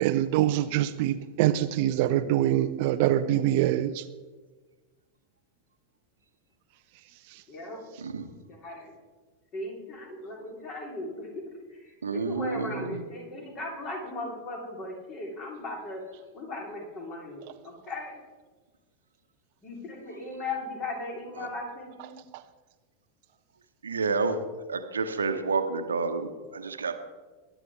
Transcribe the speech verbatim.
and those will just be entities that are doing, uh, that are D B As. Yeah, got it. See, let me tell you, it's a way around this shit. God bless you, motherfucker, but shit, I'm about to, we about to make some money, okay? You check the email? You got that email I sent you? Yeah, I just finished walking the dog. I just got